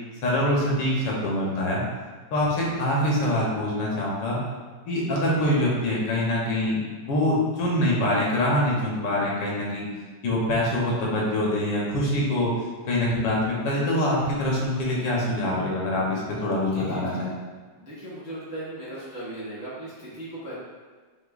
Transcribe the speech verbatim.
सरल-सटीक शब्दों में बताया। तो आपसे एक आखिरी सवाल पूछना चाहूँगा कि अगर कोई व्यक्ति है कहीं न कहीं वो चुन नहीं पा रहे हैं, एक राह नहीं चुन पा रहे हैं कहीं न कहीं कि वो पैसों को तवज्जो दें या खुशी को कहीं न कहीं प्राथमिकता दें, तो वो आपकी तरफ से उनके लिए क्या सुझाव रहेगा? अगर आप इस पे थोड़ा कुछ बताना चाहें? देखिए, मुझे लगता है कि मेरा सुझाव ये रहेगा अपनी स्थिति को पह